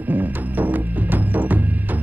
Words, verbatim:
(no speech)